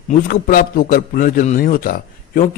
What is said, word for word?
मुझको प्राप्त होकर पुनर्जन्म नहीं होता, क्योंकि